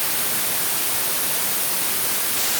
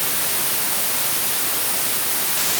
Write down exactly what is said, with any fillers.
(no speech)